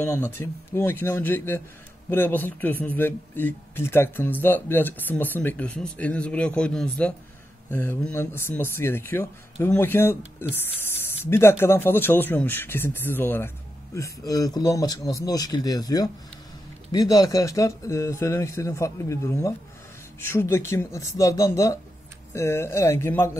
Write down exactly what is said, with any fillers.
Onu anlatayım. Bu makine öncelikle buraya basılı tutuyorsunuz ve ilk pil taktığınızda birazcık ısınmasını bekliyorsunuz. Elinizi buraya koyduğunuzda e, bunların ısınması gerekiyor. Ve bu makine bir dakikadan fazla çalışmıyormuş kesintisiz olarak. Üst e, kullanım açıklamasında o şekilde yazıyor. Bir de arkadaşlar e, söylemek istediğim farklı bir durum var. Şuradaki mıknatıslardan da e, herhangi magnet